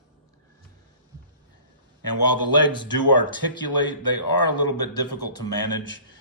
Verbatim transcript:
And while the legs do articulate, they are a little bit difficult to manage.